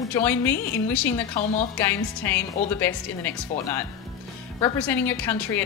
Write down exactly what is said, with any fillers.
Join me in wishing the Commonwealth Games team all the best in the next fortnight. Representing your country